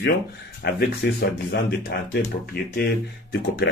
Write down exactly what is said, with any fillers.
avec ces soi-disant détenteurs, propriétaires de coopératives.